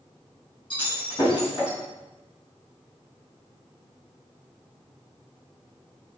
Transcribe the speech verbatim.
(no speech)